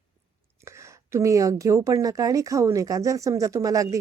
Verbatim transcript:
तुम्ही घेऊ पण नका आणि खाऊ नका. जर समजा तुम्हाला अगदी